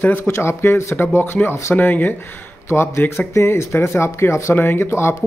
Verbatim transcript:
तरह से कुछ आपके सेटअप बॉक्स में ऑप्शन आएंगे, तो आप देख सकते हैं इस तरह से आपके ऑप्शन आएंगे। तो आपको